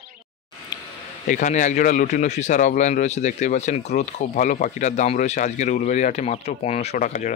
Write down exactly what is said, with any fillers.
এখানে একজোড়া lutino সিসার offline রয়েছে, দেখতেই পাচ্ছেন গ্রোথ খুব ভালো। পাখিটার দাম রয়েছে আজকের উলবেড়িয়া হাটে মাত্র পনেরোশো টাকা জোড়া।